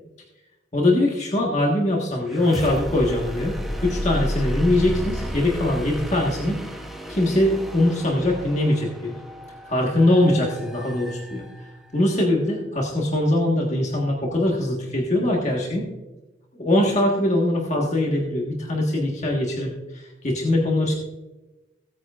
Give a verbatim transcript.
O da diyor ki şu an albüm yapsam diyor on şarkı koyacağım diyor. üç tanesini dinleyeceksiniz. Geri kalan yedi tanesini kimse umursamayacak, dinlemeyecek diyor. Farkında olmayacaksınız daha doğrusu diyor. Bunun sebebi de aslında son zamanlarda insanlar o kadar hızlı tüketiyorlar ki her şeyi. on şarkı bile onlara fazla gelebiliyor. Bir tanesiyle iki ay geçirip geçirmek onlar için